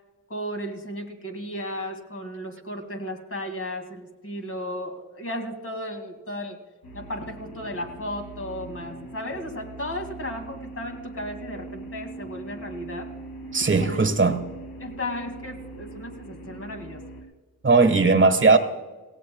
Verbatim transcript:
con el diseño que querías, con los cortes, las tallas, el estilo, y haces todo el, toda el- la parte justo de la foto, más, ¿sabes? O sea, todo ese trabajo que estaba en tu cabeza y de repente se vuelve realidad. Sí, justo. Esta es que es, es una sensación maravillosa. No, y demasiado.